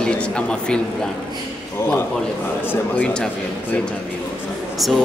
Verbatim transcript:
It's I'm a field brand. Oh, uh, interview, interview. So